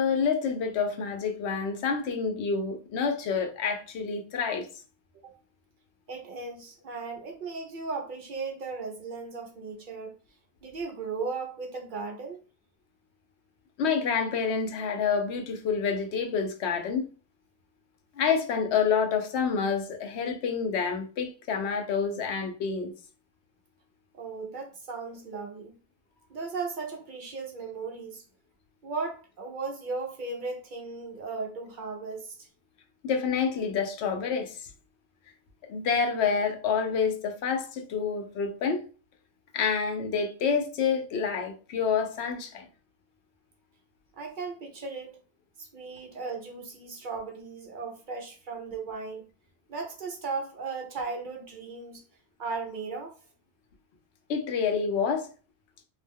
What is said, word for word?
A little bit of magic when something you nurture actually thrives. It is, and it makes you appreciate the resilience of nature. Did you grow up with a garden? My grandparents had a beautiful vegetables garden. I spent a lot of summers helping them pick tomatoes and beans. Oh, that sounds lovely. Those are such a precious memories. What was your favorite thing uh, to harvest? Definitely the strawberries. They were always the first to ripen and they tasted like pure sunshine. I can picture it. Sweet, uh, juicy strawberries, uh, fresh from the vine. That's the stuff uh, childhood dreams are made of. It really was.